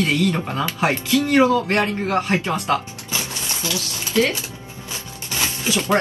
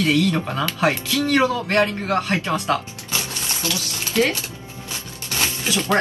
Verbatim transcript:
でいいのかな。はい。金色のベアリングが入ってました。そして、よいしょ、これ。